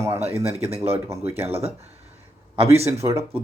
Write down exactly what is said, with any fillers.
ാണ് ഇന്ന് എനിക്ക് നിങ്ങളുമായിട്ട് പങ്കുവയ്ക്കാനുള്ളത്. അബീസ് ഇൻഫോയുടെ